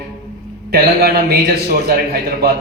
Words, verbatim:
Telangana major stores are in Hyderabad.